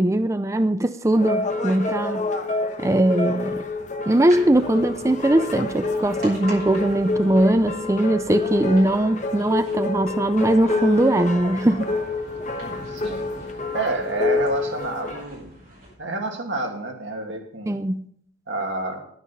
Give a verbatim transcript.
livro, né? Muito estudo, muita... É... Não imagino o quanto deve ser interessante. Eu gosto de desenvolvimento humano, assim, eu sei que não, não é tão relacionado, mas no fundo é, né? É, é relacionado. É relacionado, né? Tem a ver com a,